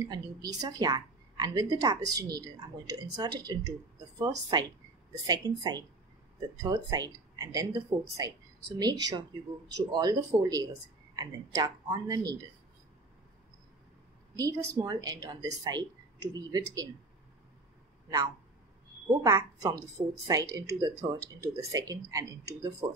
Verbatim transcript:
a new piece of yarn, and with the tapestry needle I'm going to insert it into the first side, the second side, the third side, and then the fourth side. So make sure you go through all the four layers and then tug on the needle. Leave a small end on this side to weave it in. Now go back from the fourth side into the third, into the second, and into the first.